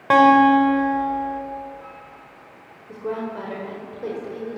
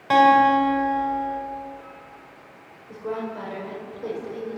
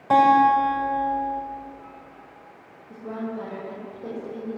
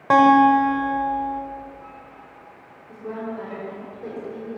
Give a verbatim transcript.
His grandfather had placed in